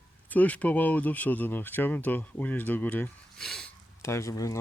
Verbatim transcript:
Coś pomału do przodu, no. Chciałbym to unieść do góry, tak żeby no